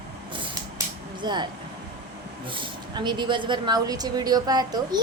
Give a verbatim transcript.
झालं. आम्ही दिवसभर माऊलीचे व्हिडिओ पाहतो.